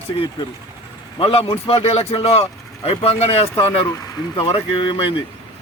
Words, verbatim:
చెప్పారు. మళ్ళీ మున్సిపాలిటీ ఎలక్షన్లో అయిపోగానే వేస్తా అన్నారు. ఇంతవరకు ఏమైంది?